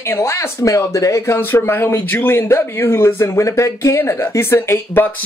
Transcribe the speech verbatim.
And last mail of the day comes from my homie Julian W, who lives in Winnipeg, Canada. He sent eight bucks